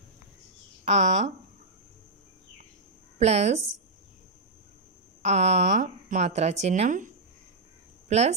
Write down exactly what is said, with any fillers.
A plus A matra chinnam plus